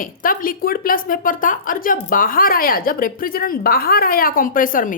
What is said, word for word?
तब liquid plus vapour था, और जब बाहर आया, जब रेफ्रिजरेंट बाहर आया कंप्रेसर में,